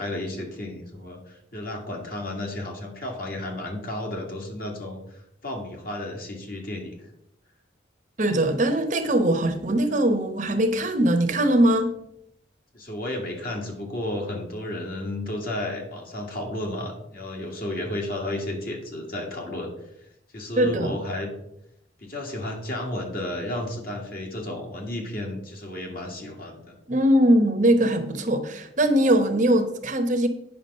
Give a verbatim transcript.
拍了一些电影，什么《热辣滚烫》啊那些，好像票房也还蛮高的，都是那种爆米花的喜剧电影。对的，但是那个我好，我那个我我还没看呢，你看了吗？其实我也没看，只不过很多人都在网上讨论嘛，然后有时候也会刷到一些帖子在讨论。其实对的，我还比较喜欢姜文的《让子弹飞》这种文艺片，其实我也蛮喜欢的。嗯，那个还不错。那你有你有看最近